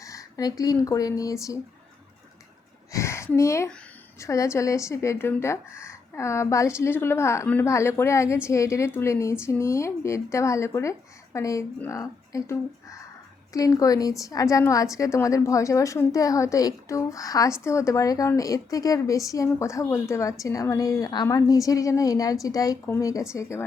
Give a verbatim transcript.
মানে ক্লিন করে নিয়েছি। নিয়ে সোজা চলে এসেছি বেডরুমটা। বালিশ টালিশগুলো মানে ভালো করে আগে ঝেড়ে টেড়ে তুলে নিয়েছি, নিয়ে বেডটা ভালো করে মানে একটু ক্লিন করে নিয়েছি। আর জানো আজকে তোমাদের ভয়েস ওভার শুনতে হয়তো একটু হাসতে হতে পারে, কারণ এর থেকে আর বেশি আমি কথা বলতে পারছি না, মানে আমার নিজেরই যেন এনার্জিটাই কমে গেছে একেবারে।